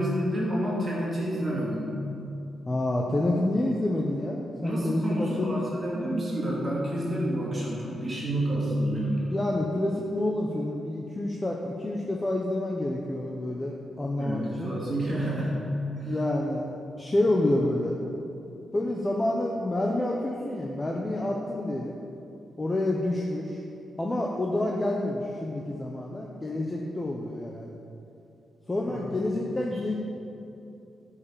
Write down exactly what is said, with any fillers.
İzledim ama Tenet'i izlemedim. Aa, Tenet'i niye izlemedin ya? Sen Nasıl konusu bahsedebilir misin biraz? Belki izlerim bu akşam. Çok işim yok aslında benim de. Yani klasik Nolan filmi. Bir iki üç iki üç defa izlemen gerekiyor böyle anlamak evet, için. Yani şey oluyor böyle. Böyle zamanı mermi atıyorsun ya. Mermiyi attın diyelim. Oraya düşmüş. Ama o daha gelmemiş şimdiki zamana. Gelecekte oluyor yani. Sonra gelecekten